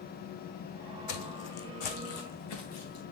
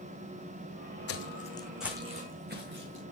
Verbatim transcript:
(no speech)